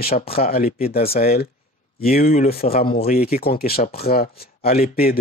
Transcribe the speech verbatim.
échappera à l'épée d'Azaël, Jéhu le fera mourir, et quiconque échappera à l'épée de